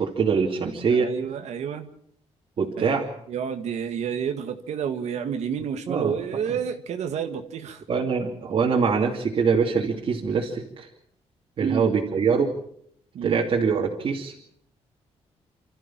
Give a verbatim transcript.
والكده الشمسيه ايوه ايوه. وبتاع. فاهم، يقعد ي- ي- يضغط كده ويعمل يمين وشمال اه آه. و- كده زي البطيخ. وانا وانا مع نفسي كده يا باشا لقيت كيس بلاستيك الهواء امم. بيطيره. امم. طلعت اجري ورا الكيس.